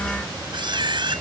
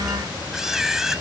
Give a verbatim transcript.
(no speech)